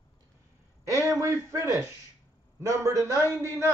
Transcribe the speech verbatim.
And we finish number to ninety-nine.